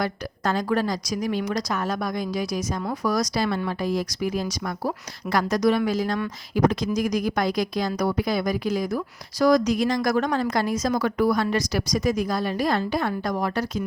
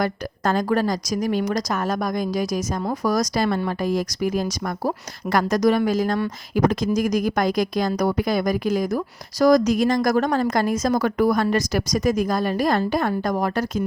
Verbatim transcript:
But తనకు కూడా నచ్చింది. మేము కూడా చాలా బాగా ఎంజాయ్ చేసాము. ఫస్ట్ టైం అనమాట ఈ ఎక్స్పీరియన్స్ మాకు. ఇంకా అంత దూరం వెళ్ళినాం, ఇప్పుడు కిందికి దిగి పైకి ఎక్కే అంత ఓపిక ఎవరికి లేదు. సో దిగినాక కూడా మనం కనీసం ఒక టూ హండ్రెడ్ స్టెప్స్ అయితే దిగాలండి, అంటే అంత వాటర్ కింద